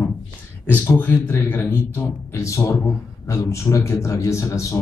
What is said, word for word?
Escoge entre el granito, el sorbo, la dulzura que atraviesa la zona.